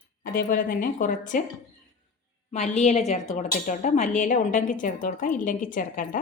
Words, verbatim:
അതേപോലെ തന്നെ കുറച്ച് മല്ലിയില ചേർത്ത് കൊടുത്തിട്ടുണ്ട്. മല്ലിയില ഉണ്ടെങ്കിൽ ചേർത്ത് കൊടുക്കാം, ഇല്ലെങ്കിൽ ചേർക്കണ്ട.